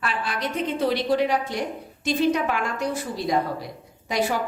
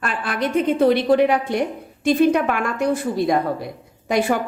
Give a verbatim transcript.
আর আগে থেকে তৈরি করে রাখলে টিফিনটা বানাতেও সুবিধা হবে। তাই সব